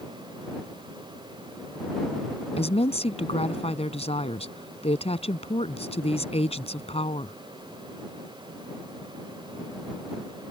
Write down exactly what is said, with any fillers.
As men seek to gratify their desires, they attach importance to these agents of power.